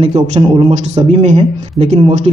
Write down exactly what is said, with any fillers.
कि option almost सभी में है, लेकिन मोस्टली